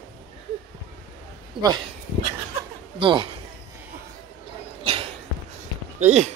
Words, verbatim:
Vai. No. Aí.